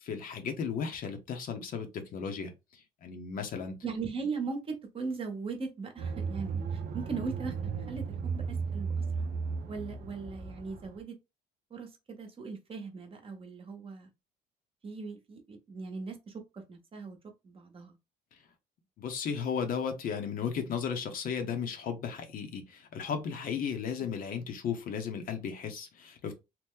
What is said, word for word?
في الحاجات الوحشة اللي بتحصل بسبب التكنولوجيا، يعني مثلًا يعني هي ممكن تكون زوّدت بقى يعني ممكن نقول كده خ خلّت الحب أسهل وأسرع والّا والّا يعني زوّدت فرص كده سوء الفهم بقى واللي هو في في يعني الناس تشُك في نَفْسها وتشُك في بعضها؟ بُصّي، هو دوّة يعني من وجهة نظري الشخصية ده مش حُب حقيقي، الحُب الحقيقي لازم العين تشوف ولازم القلب يحس، لو